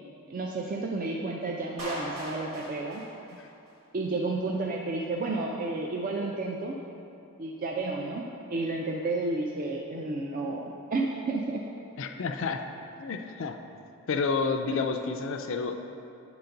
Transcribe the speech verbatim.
no sé, siento que me di cuenta ya muy avanzada la carrera y llegó un punto en el que dije, bueno, eh, igual lo intento y ya veo, ¿no? Y lo intenté y dije, no. Pero, digamos, piensas hacer